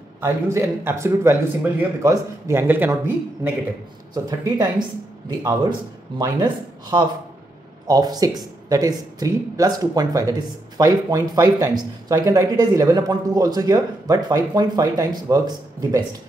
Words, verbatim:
I'll use an absolute value symbol here because the angle cannot be negative. So thirty times the hours minus half of six, that is three plus two point five, that is five point five times. So I can write it as eleven upon two also here, but five point five times works the best.